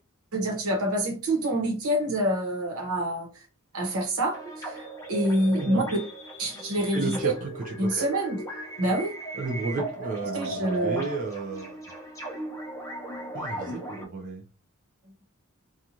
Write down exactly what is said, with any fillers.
Je veux dire, tu vas pas passer tout ton week-end, heu, à à faire ça et moi, le je l'ai C'est le révisé pire truc que tu une peux faire. semaine. Bah oui. Le brevet p heu, Tu sais, le je brevet, heu tu peux réviser pour le brevet.